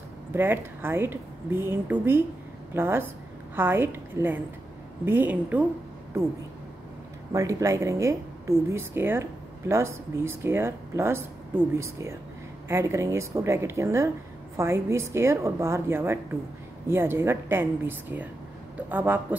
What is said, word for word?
breadth height b into b plus height length b into to be, multiply करेंगे to be square plus B square plus to be square, add करेंगे इसको bracket के अंदर five B square और बाहर दिया हुआ है टू, ये आ जाएगा टेन बी स्क्वायर। तो अब आपको